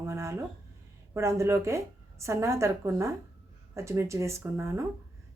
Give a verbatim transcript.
పొంగనాలు. ఇప్పుడు అందులోకి సన్నగా తరుక్కున్న పచ్చిమిర్చి వేసుకున్నాను.